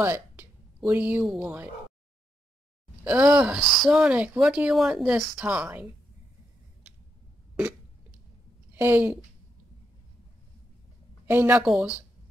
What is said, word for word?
What? What do you want? Ugh, Sonic, what do you want this time? Hey... Hey, Knuckles.